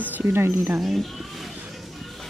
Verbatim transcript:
two ninety-nine.